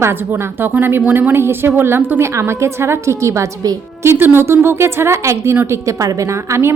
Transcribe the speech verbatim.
বাঁচবো না। তখন আমি মনে মনে হেসে বললাম, তুমি আমাকে ছাড়া ঠিকই বাঁচবে, কিন্তু নতুন বউকে ছাড়া একদিনও টিকতে পারবে না। আমি